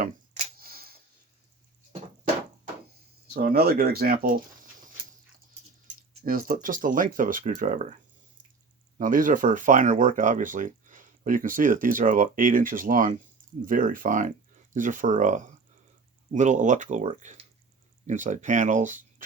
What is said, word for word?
So another good example is the, just the length of a screwdriver. Now these are for finer work, obviously, but you can see that these are about eight inches long, very fine. These are for uh, little electrical work, inside panels,